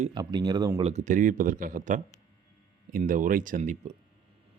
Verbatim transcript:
அப்படிங்கிறத உங்களுக்கு தெரிவிப்பதற்காகத்தான் இந்த உரை சந்திப்பு.